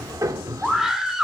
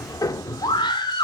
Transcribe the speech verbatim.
(no speech)